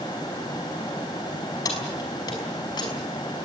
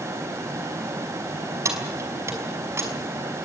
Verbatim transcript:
(no speech)